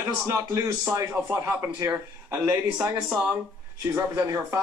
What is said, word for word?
Let us not lose sight of what happened here. A lady sang a song. She's representing her family.